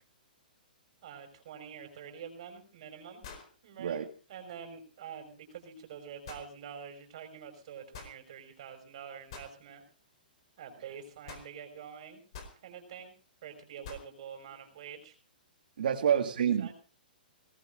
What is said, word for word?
uh, twenty or thirty of them minimum, right? Right. And then uh, because each of those are a thousand dollars, you're talking about still a twenty or thirty thousand dollar investment at baseline to get going, kind of thing, for it to be a livable amount of wage. That's what I was saying.